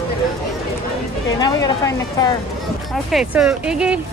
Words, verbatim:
Okay, now we gotta find the car. Okay, so Iggy,